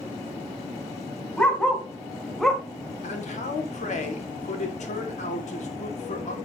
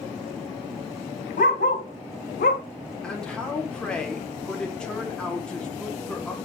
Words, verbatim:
And how, pray, would it turn out to